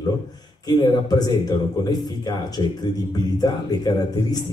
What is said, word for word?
che ne rappresentano con efficacia e credibilità le caratteristiche